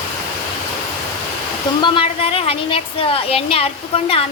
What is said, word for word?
ತುಂಬ ಮಾಡಿದರೆ ಹನಿ ಮ್ಯಾಕ್ಸ್ ಎಣ್ಣೆ ಅರ್ಪಿಕೊಂಡು